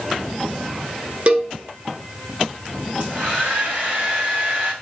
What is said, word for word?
(no speech)